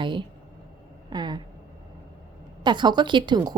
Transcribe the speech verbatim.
อ่าแต่เขาก็คิดถึงคุณ